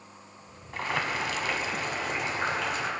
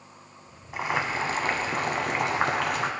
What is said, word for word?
(no speech)